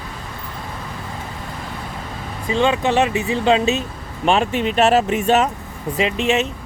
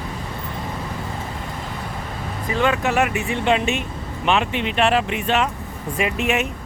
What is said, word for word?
silver colour diesel Bandi, Maruti Vitara Brezza ZDi